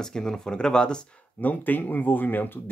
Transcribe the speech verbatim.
que ainda não foram gravadas, não tem o envolvimento